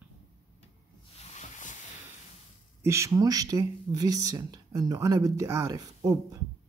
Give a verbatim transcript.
Ich möchte wissen إنه أنا بدي أعرف ob